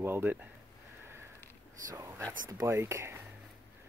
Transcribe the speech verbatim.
weld it. So that's the bike.